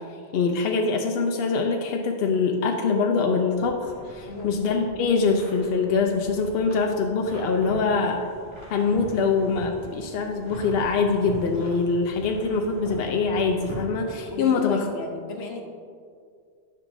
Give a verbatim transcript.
يعني الحاجة دي أساسًا بُصّي عايزة أقول لِك حتّة الأكل برضه أو الطبخ مش ده الmajor في في الجواز، مش لازم تكوني بتعرفي تطبخي أو اللي هو هنموت لو ما بتبقيش تعرفي تطبخي، لأ عادي جدًا، يعني الحاجات دي المفروض بتبقى إيه، عادي فاهمة، يوم ما طبختِ. طيب يعني بما إنِّك